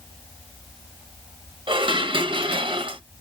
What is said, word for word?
(no speech)